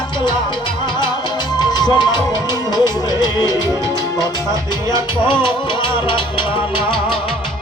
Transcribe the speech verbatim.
সোনা বন্ধু রে কথা দিয়া কথা রাখলা না।